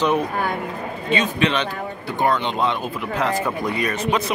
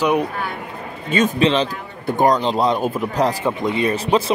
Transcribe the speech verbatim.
So um, you've been at the Garden a lot over the past couple of years. What's